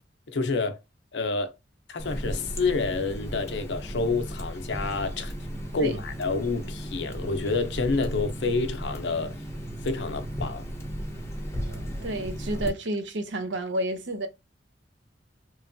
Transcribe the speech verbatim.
就是呃，它算是私人的这个收藏家产购对，买的物品，我觉得真的都非常的非常的棒。对，值得去去参观。我也是的。